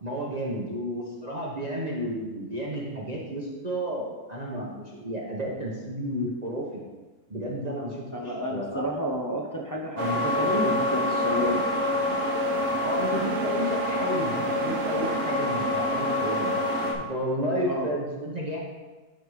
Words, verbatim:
ما هو جامد والصراحه بيعمل بيعمل حاجات يا اسطى. انا ما مش يعني اداء تمثيلي خرافي بجد، انا ما شفتش انا انا الصراحه اكتر حاجه حبيتها فيه مسلسل الصياد. اه بس انت لسه في حاجه، لسه اول حاجه مش عارف ايه. والله اه ف- بس انت جامد.